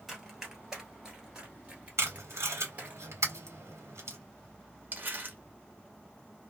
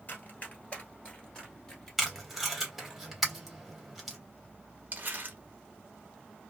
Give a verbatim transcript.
(no speech)